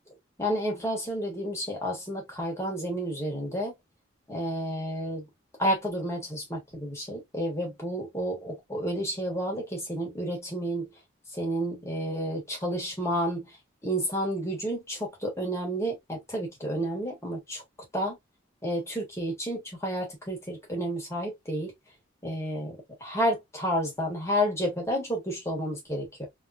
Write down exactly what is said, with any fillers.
Yani enflasyon dediğimiz şey aslında kaygan zemin üzerinde, eee, ayakta durmaya çalışmak gibi bir şey. Eee, ve bu o o o öyle şeye bağlı ki senin üretimin, senin, eee, çalışman, insan gücün çok da önemli. Ya, tabii ki de önemli ama çok da, eee, Türkiye için çok hayati kriterik önemi sahip değil. Eee, her tarzdan, her cepheden çok güçlü olmamız gerekiyor.